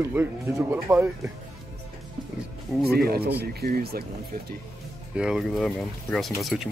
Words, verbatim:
Look, is it what a bite? Ooh, see, I told you, Q's like one fifty. Yeah, look at that, man. We got some S H